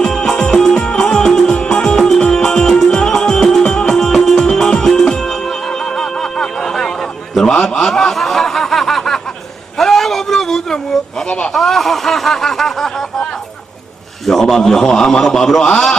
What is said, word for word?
धन्यवाद। જો બાપ જો આ મારો બાબરો આ